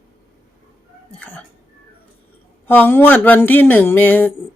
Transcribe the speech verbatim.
นะคะพองวดวันที่หนึ่งเม